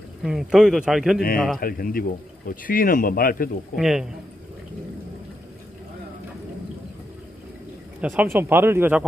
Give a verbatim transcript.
음, 더위도 잘 견딘다. 네, 잘 견디고 뭐 추위는 뭐 말할 필요도 없고. 네. 야, 삼촌 발을 이거 자꾸